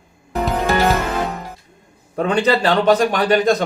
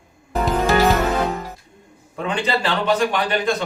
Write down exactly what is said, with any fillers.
परभणीच्या ज्ञानोपासक महाविद्यालयाच्या